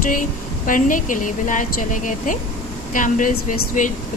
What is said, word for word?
History पढ़ने के लिए विलायत चले गए थे। कैम्ब्रिज